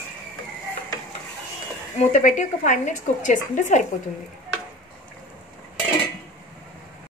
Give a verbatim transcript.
మూత పెట్టి ఒక ఫైవ్ మినిట్స్ కుక్ చేసుకుంటే సరిపోతుంది.